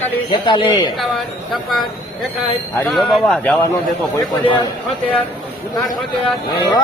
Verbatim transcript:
છેતાલીસ એકાવન છપ્પન એકાઈ હરિયો બાબા જવા ન દેતો કોઈ પણ